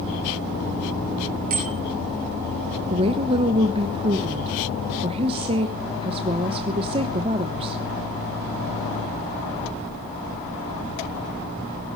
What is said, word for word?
Wait a little will be prudent, for his sake as well as for the sake of others.